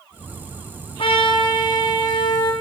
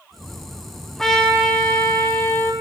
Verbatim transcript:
(no speech)